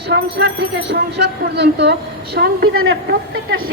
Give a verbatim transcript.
সংসার থেকে সংসদ পর্যন্ত সংবিধানের প্রত্যেকটা